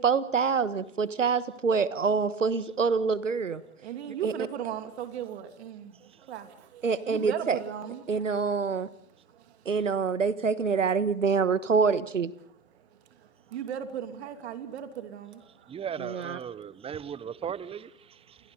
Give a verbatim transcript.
four thousand for child support on for his other little girl. And then you finna put him on. So get what? Mm, clap. And and it ta- and um and um they taking it out of his damn retarded chick. You better put him. Hey, Kyle, you better put it on. You had a uh, neighbor with a retarded nigga?